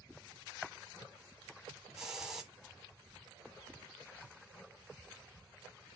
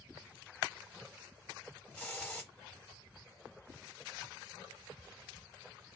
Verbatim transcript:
(no speech)